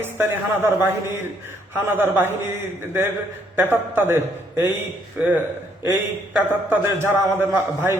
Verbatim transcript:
পাকিস্তানি হানাদার বাহিনীর হানাদার বাহিনীদের প্রেতাত্মাদের এই এই প্রেতাত্মাদের যারা আমাদের ভাই